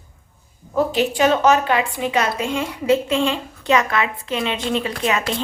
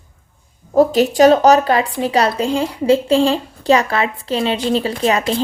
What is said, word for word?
Okay, चलो और cards निकालते हैं, देखते हैं क्या कार्ड्स की एनर्जी निकल के आते हैं।